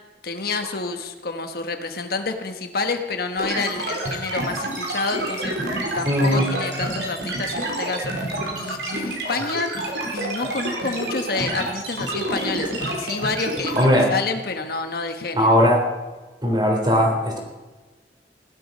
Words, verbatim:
tenía sus como sus representantes principales, pero no era el, el género más escuchado, entonces tampoco tiene tantos artistas en este caso. En España no conozco muchos eh, artistas así españoles, sí varios que, que me salen, pero no, no del género. Ahora, ahora está... está